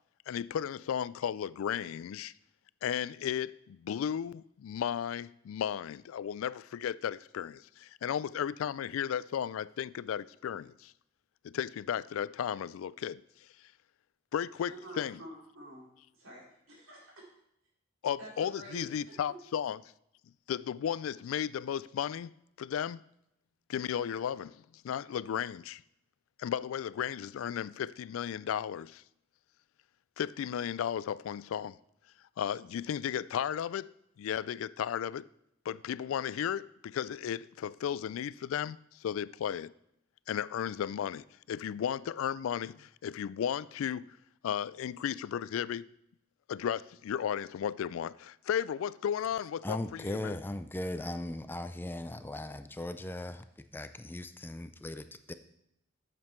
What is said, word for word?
and he put in a song called LaGrange, and it blew my mind. I will never forget that experience. And almost every time I hear that song, I think of that experience. It takes me back to that time as a little kid. Very quick thing. Oh, sorry. Of all the Z Z Top songs, the, the one that's made the most money for them, Give Me All Your Lovin'. It's not LaGrange. And by the way, LaGrange has earned them fifty million dollars. fifty million dollars off one song. Uh, do you think they get tired of it? Yeah, they get tired of it. But people want to hear it because it fulfills a need for them, so they play it. And it earns them money. If you want to earn money, if you want to uh, increase your productivity, address your audience and what they want. Favor, what's going on? What's up I'm for you, good. man? I'm good. I'm out here in Atlanta, Georgia. I'll be back in Houston later today.